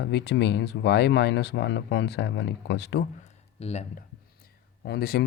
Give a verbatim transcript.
which means y minus one upon seven equals to lambda. On the similar